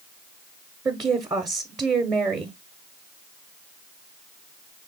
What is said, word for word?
Forgive us, dear Mary.